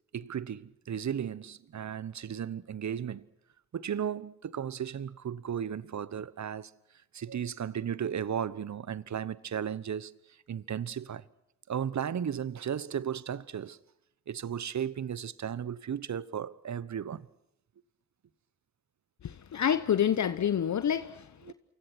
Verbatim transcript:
equity, resilience, and citizen engagement. But you know, the conversation could go even further as cities continue to evolve, you know, and climate challenges intensify. Urban planning isn't just about structures, it's about shaping a sustainable future for everyone. I couldn't agree more. Like